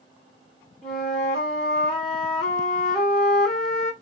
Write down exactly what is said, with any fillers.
(no speech)